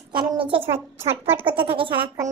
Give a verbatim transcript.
যেন নিচে ছটফট করতে থাকে সারাক্ষণ।